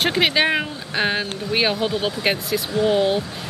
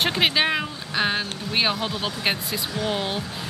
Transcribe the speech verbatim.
chucking it down and we are huddled up against this wall